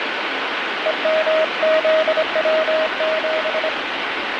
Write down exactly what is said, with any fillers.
(no speech)